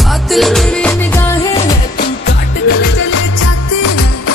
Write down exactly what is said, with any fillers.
कातिल तेरी निगाहें है, तू काट कर चले